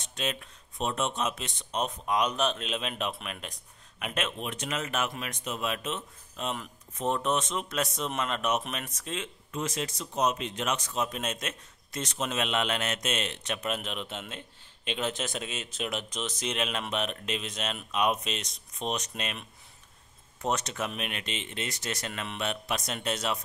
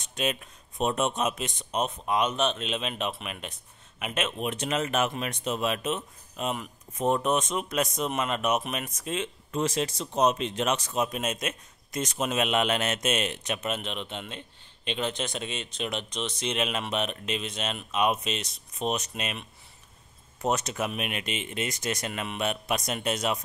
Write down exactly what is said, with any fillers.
state photocopies of all the relevant documents. అంటే original డాక్యుమెంట్స్తో పాటు photos plus మన డాక్యుమెంట్స్కి two sets copy xerox కాపీని అయితే తీసుకొని వెళ్ళాలని అయితే చెప్పడం జరుగుతుంది. ఇక్కడ వచ్చేసరికి చూడొచ్చు serial number, division, office, post name, post community, registration number, percentage of